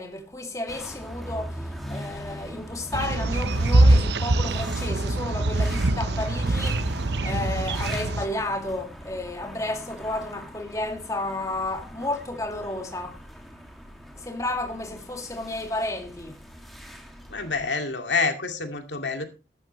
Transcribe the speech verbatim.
Per cui se avessi dovuto eh, impostare la mia opinione sul popolo francese solo da quella visita a Parigi eh, avrei sbagliato. Eh, a Brest ho trovato un'accoglienza molto calorosa, sembrava come se fossero miei parenti. Ma è bello, eh, questo è molto bello.